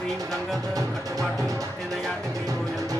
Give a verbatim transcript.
cream ਸੰਗਤ ਘੱਟੋ ਘੱਟ ਤਿੰਨ ਹਜ਼ਾਰ ਤਕਰੀਬ ਹੋ ਜਾਂਦੀ